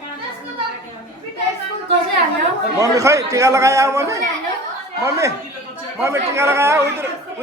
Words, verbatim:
mummy खै टीका लगाया मम्मी मम्मी मम्मी टीका लगाया उधर